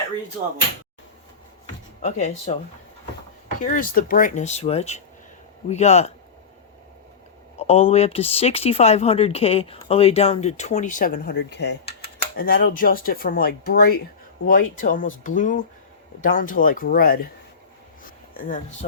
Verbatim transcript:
That reads level. Okay, so here is the brightness switch. We got all the way up to sixty-five hundred K, all the way down to twenty-seven hundred K. And that'll adjust it from like bright white to almost blue, down to like red. And then, so